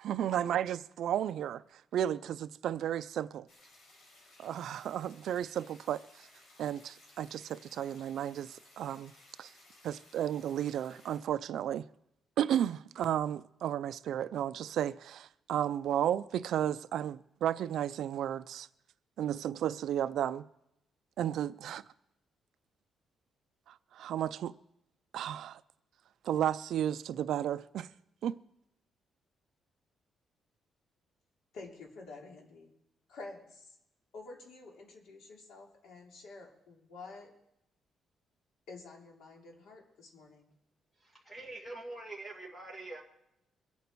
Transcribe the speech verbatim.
I might have blown here, really, because it's been very simple. Uh, very simple put. And I just have to tell you, my mind is um, has been the leader, unfortunately, um, over my spirit. And I'll just say, um, whoa, because I'm recognizing words and the simplicity of them and the how much the less used, the better. Thank you for that, Andy. Chris, over to you. Introduce yourself and share what is on your mind and heart this morning. Hey, good morning, everybody.